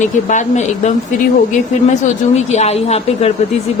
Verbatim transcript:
के बाद मैं एकदम फ्री हो गई। फिर मैं सोचूंगी कि आ यहाँ पे गणपति जी